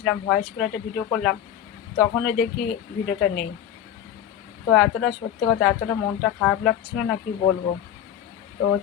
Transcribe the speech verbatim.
ছিলাম, ভয়েস করে একটা ভিডিও করলাম, তখনই দেখি ভিডিওটা নেই। তো এতটা সত্যি কথা, এতটা মনটা খারাপ লাগছিল না কি বলবো। তো